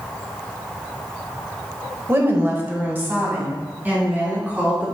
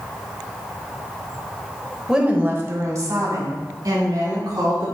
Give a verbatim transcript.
Women left the room sobbing, and men called the